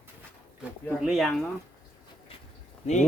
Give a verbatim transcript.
ถูกหรือยังเนาะนี่